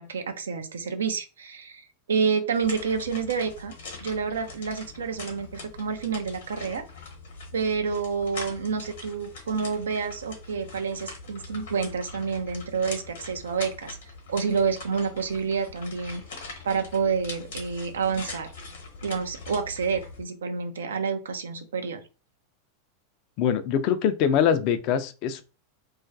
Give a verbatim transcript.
que acceda a este servicio. Eh, también sé que hay opciones de beca. Yo la verdad las exploré solamente fue como al final de la carrera, pero no sé tú cómo veas o qué falencias encuentras también dentro de este acceso a becas, o si lo ves como una posibilidad también para poder eh, avanzar, digamos, o acceder principalmente a la educación superior. Bueno, yo creo que el tema de las becas es